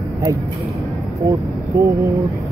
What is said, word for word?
Hey, four, four.